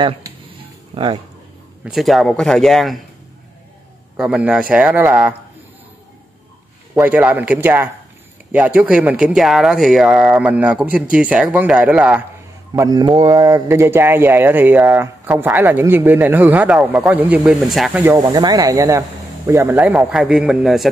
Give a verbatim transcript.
em. Rồi mình sẽ chờ một cái thời gian rồi mình sẽ đó là quay trở lại mình kiểm tra. Và trước khi mình kiểm tra đó thì mình cũng xin chia sẻ cái vấn đề đó là mình mua cái dây chai về thì không phải là những viên pin này nó hư hết đâu, mà có những viên pin mình sạc nó vô bằng cái máy này nha anh em. Bây giờ mình lấy một hai viên mình sẽ